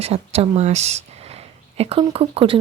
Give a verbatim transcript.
সাতটা মাস। এখন খুব কঠিন